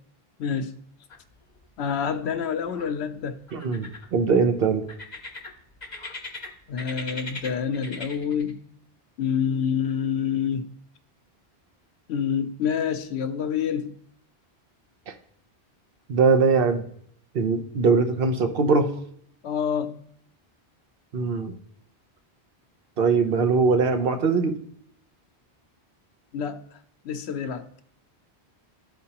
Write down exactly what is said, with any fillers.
ماشي. آه، هبدأ أنا الأول ولا أنت؟ ابدأ أنت. هبدأ أنا الأول. مم، مم، ماشي يلا بينا. ده لاعب في الدوريات الخمسة الكبرى. اه. مم. طيب هل هو لاعب معتزل؟ لا، لسه بيلعب.